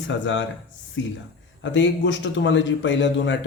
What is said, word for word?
हजार सी ला. आता एक गोष्ट तुम्हाला जी पहिल्या दोन